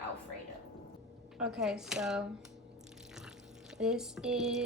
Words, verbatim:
Alfredo. Okay, so this is